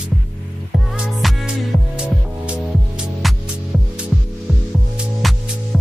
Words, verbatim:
(no speech)